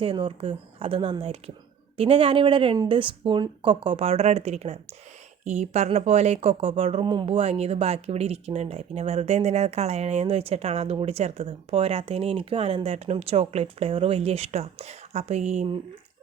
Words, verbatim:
ചെയ്യുന്നവർക്ക് അത് നന്നായിരിക്കും. പിന്നെ ഞാനിവിടെ രണ്ട് സ്പൂൺ കൊക്കോ പൗഡർ എടുത്തിരിക്കണം. ഈ പറഞ്ഞ പോലെ കൊക്കോ പൗഡർ മുമ്പ് വാങ്ങിയത് ബാക്കി ഇവിടെ ഇരിക്കുന്നുണ്ടായി. പിന്നെ വെറുതെ എന്തിനാ കളയണേന്ന് വെച്ചിട്ടാണ് അതും കൂടി ചേർത്തത്. പോരാത്തതിന് എനിക്കും ആനന്ദേട്ടനും ചോക്ലേറ്റ് ഫ്ലേവർ വലിയ ഇഷ്ടമാണ്. അപ്പോൾ ഈ